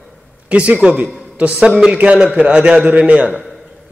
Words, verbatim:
किसी को भी, तो सब मिलके आना, फिर आधे अधूरे नहीं आना।